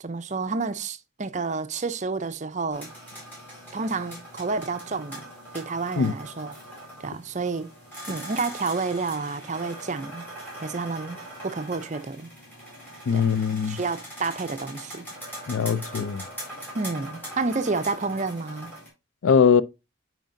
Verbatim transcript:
怎么说？他们吃那个吃食物的时候，通常口味比较重嘛，比台湾人来说，嗯、对啊，所以嗯，应该调味料啊、调味酱也是他们不可或缺的，嗯，需要搭配的东西。了解。嗯，那你自己有在烹饪吗？呃，